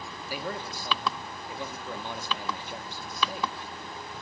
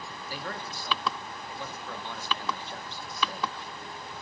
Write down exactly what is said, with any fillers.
They heard it was coming. It wasn't for a modest man like Jefferson to say it.